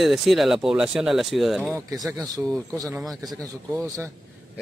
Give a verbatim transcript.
decir a la población, a la ciudadanía? No, que saquen sus cosas nomás, que saquen sus cosas.